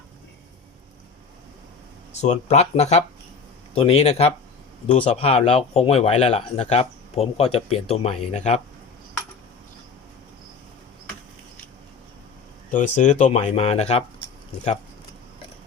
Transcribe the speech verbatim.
ส่วนปลั๊กนะครับตัวนี้นะครับดูสภาพแล้วคงไม่ไหวแล้วล่ะนะครับผมก็จะเปลี่ยนตัวใหม่นะครับโดยซื้อตัวใหม่มานะครับนี่ครับ